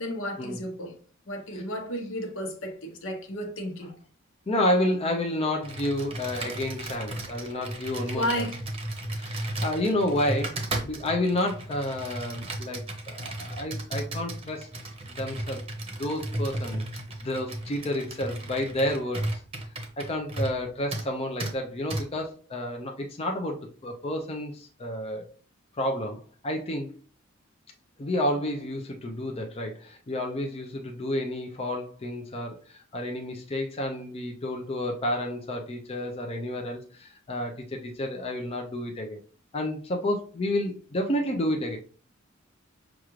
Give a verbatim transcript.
then what is your point? What is, what will be the perspectives like you are thinking? No, I will. I will not give uh, again chance. I will not give one more chance. Why? Uh, you know why? Be- I will not uh, like. Uh, I I can't trust themselves. Those person, the cheater itself, by their words. I can't uh, trust someone like that. You know, because uh, no, it's not about the p- person's uh, problem. I think we always used to do that, right? We always used to do any fault things or or any mistakes, and we told to our parents or teachers or anywhere else, uh, teacher teacher I will not do it again. And suppose we will definitely do it again.